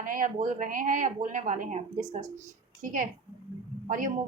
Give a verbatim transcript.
या बोल रहे हैं या बोलने वाले हैं डिस्कस, ठीक है। और ये